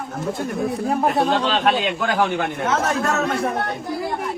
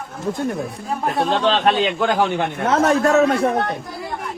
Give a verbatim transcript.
বুঝছেন খালি এক গোটা খাওনি পানি না না ইদারের মাসে